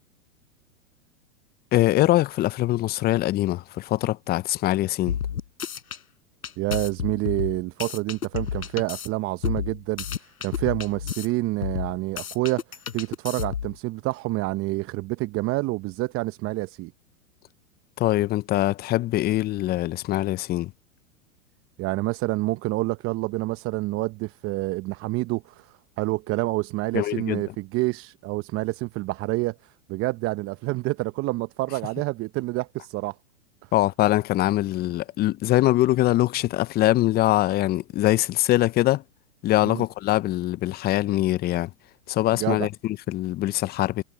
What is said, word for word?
ايه إيه رأيك في الافلام المصرية القديمة في الفترة بتاعت اسماعيل ياسين؟ يا زميلي الفترة دي انت فاهم كان فيها افلام عظيمة جدا. كان فيها ممثلين آه، يعني اقوياء. تيجي تتفرج على التمثيل بتاعهم يعني يخرب بيت الجمال، وبالذات يعني اسماعيل ياسين. طيب انت تحب ايه ل- لاسماعيل ياسين؟ يعني مثلا ممكن اقول لك يلا بينا مثلا نودي في آه، ابن حميدو. حلو الكلام، او اسماعيل جميل ياسين جدا. في الجيش، او اسماعيل ياسين في البحرية. بجد يعني الافلام ديت انا كل ما اتفرج عليها بيقتلني ضحك الصراحة. اه فعلا كان عامل ل- زي ما بيقولوا كده لوكشة افلام ليها يعني زي سلسلة كده، ليها علاقة مم. كلها بال... بالحياة الميري يعني، سواء بقى اسماعيل جدع. ياسين في البوليس الحربي